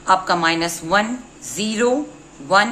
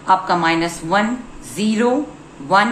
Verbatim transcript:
आपका minus one, zero, one